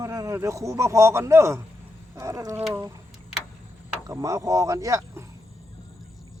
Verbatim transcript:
เดี๋ยวครูมาพอกันเด้อกลับมาพอกันเยอะ